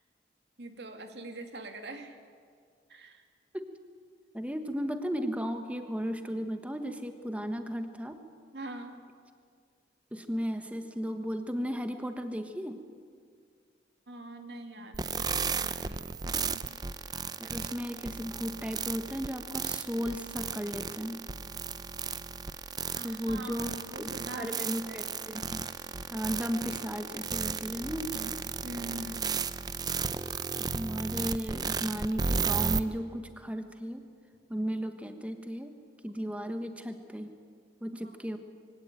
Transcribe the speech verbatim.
ये तो असली जैसा लग रहा है। अरे तुम्हें पता है मेरे गांव की एक हॉरर स्टोरी बताओ। जैसे एक पुराना घर था, हाँ। उसमें ऐसे ऐसे लोग बोल, तुमने हैरी पॉटर देखी है? हाँ नहीं यार, तो उसमें एक ऐसे भूत टाइप के होते हैं जो आपका सोल तक कर लेते हैं। तो वो जो घर में नहीं रहते हैं। हाँ, दम पिशाच ऐसे करके जो नहीं होते हम्म। हैं। हमारे नानी के गांव में जो कुछ घर थे, उनमें लोग कहते थे कि दीवारों के छत पे वो चिपके